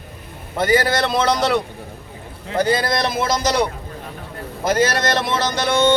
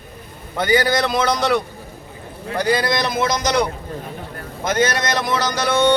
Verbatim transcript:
పదిహేను వేల మూడు వందలు పదిహేను వేల మూడు వందలు పదిహేను వేల మూడు వందలు